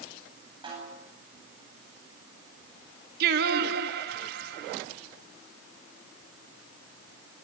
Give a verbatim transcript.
Dude.